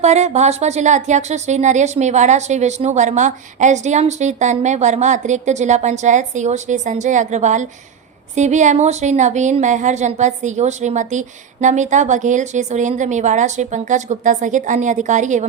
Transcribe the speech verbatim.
पर भाजपा जिला अध्यक्ष श्री नरेश मेवाड़ा, श्री विष्णु वर्मा, एसडीएम श्री तन्मय वर्मा, अतिरिक्त जिला पंचायत सीओ श्री संजय अग्रवाल, सीबीएमओ श्री नवीन मेहर, जनपद सीओ श्रीमती नमिता बघेल, श्री सुरेंद्र मेवाड़ा, श्री पंकज गुप्ता सहित अन्य अधिकारी एवं